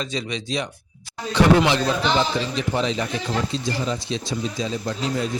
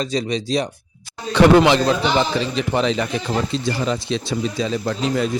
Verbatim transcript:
Jail भेज दिया। खबरों में आगे बढ़ते बात करेंगे जेठवारा इलाके खबर की, जहां राजकीय एच एम विद्यालय बढ़नी में आयोजित